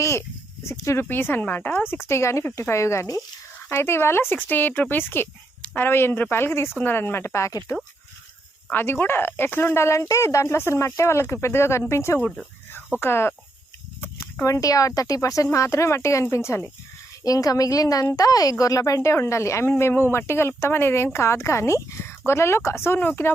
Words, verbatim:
Sixty rupees అనమాట, sixty కానీ fifty five కానీ. అయితే ఇవాళ సిక్స్టీ ఎయిట్ రూపీస్కి అరవై ఎనిమిది రూపాయలకి తీసుకున్నారనమాట ప్యాకెట్. అది కూడా ఎట్లుండాలంటే దాంట్లో అసలు మట్టే వాళ్ళకి పెద్దగా కనిపించకూడదు, ఒక ట్వంటీ ఆర్ థర్టీ పర్సెంట్ మాత్రమే మట్టి కనిపించాలి, ఇంకా మిగిలిందంతా ఈ గొర్రెల పెంటే ఉండాలి. ఐ మీన్ మేము మట్టి కలుపుతాం అనేది ఏం కాదు, కానీ గొర్రెల్లో కసువు నూకిన